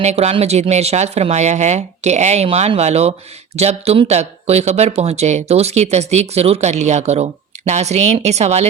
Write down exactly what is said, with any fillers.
ने कुरान मजीद में इरशाद फरमाया है कि ए ईमान वालो, जब तुम तक कोई खबर पहुँचे तो उसकी तस्दीक ज़रूर कर लिया करो। नाज़रीन, इस हवाले